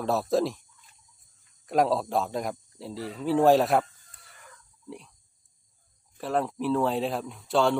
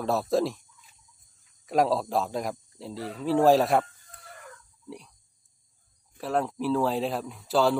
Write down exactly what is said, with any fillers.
ดอกตัวนี้กำลังออกดอกนะครับเด่นดีมีหน่วยแล้วครับนี่กำลังมีหน่วยนะครับจอหน่วย